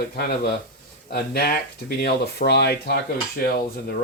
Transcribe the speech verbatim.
kind of a, a knack to being able to fry taco shells in the